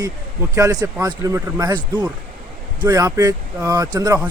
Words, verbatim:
मुख्यालय से पाँच किलोमीटर महज दूर जो यहाँ पे चंद्रा